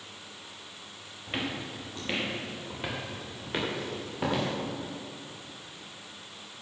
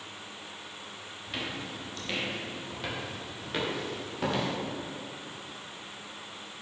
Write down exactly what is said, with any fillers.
(no speech)